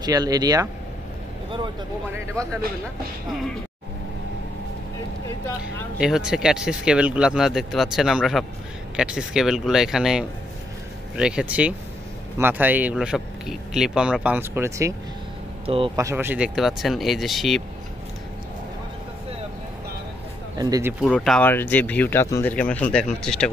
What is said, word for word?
Industrial area এই হচ্ছে ক্যাটসিস কেবলগুলো আপনারা দেখতে পাচ্ছেন। আমরা সব ক্যাটসিস কেবলগুলো এখানে রেখেছি, মাথায় এগুলো সব ক্লিপ আমরা পাঞ্চ করেছি। তো পাশাপাশি দেখতে পাচ্ছেন এই যে শিপ এন্ড এই যে পুরো টাওয়ার যে ভিউটা আপনাদেরকে আমি এখন দেখানোর চেষ্টা